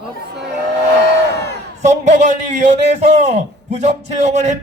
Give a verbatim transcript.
없어요. 선거관리위원회에서 부정채용을 했